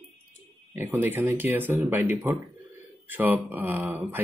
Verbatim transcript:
এখন এখানে কি আছে বাই ডিফল্ট সব